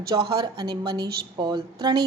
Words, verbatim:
જોહર અને મનીષ પોલ ત્રણેય